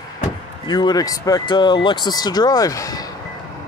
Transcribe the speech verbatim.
you would expect a Lexus to drive.